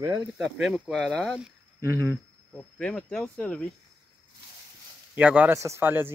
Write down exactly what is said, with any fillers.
Velho, tapemos com arado, uhum. Copemos até o serviço. E agora essas falhas